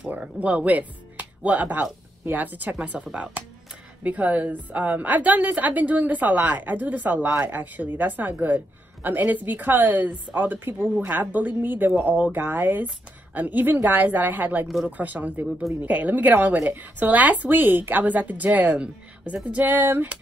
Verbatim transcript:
for, well, with, well, about. Yeah, I have to check myself about. Because um, I've done this, I've been doing this a lot. I do this a lot, actually. That's not good. Um, and it's because all the people who have bullied me, they were all guys. Um, even guys that I had like little crush on, they would bully me. Okay, let me get on with it. So last week, I was at the gym. I was at the gym